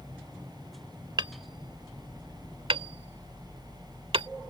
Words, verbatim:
(no speech)